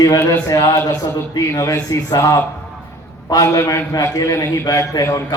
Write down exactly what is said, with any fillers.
की वजह से आज असदुद्दीन अवैसी साहब पार्लियामेंट में अकेले नहीं बैठते हैं, उनका